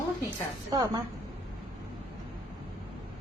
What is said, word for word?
นี่ค่ะก็ออกมา